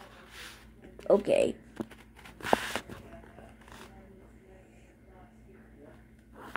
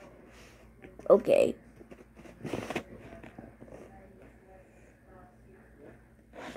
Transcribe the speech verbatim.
Okay.